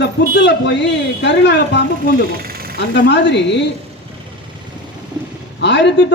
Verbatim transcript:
அந்த புத்துல போய் கருநாக பாம்பு பூந்துக்கும். அந்த மாதிரி ஆயிரத்தி